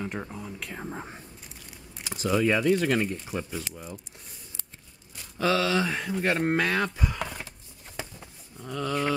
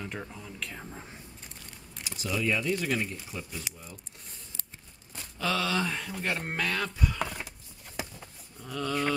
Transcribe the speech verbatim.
Hunter on camera. So yeah, these are going to get clipped as well. Uh, we got a map. Uh,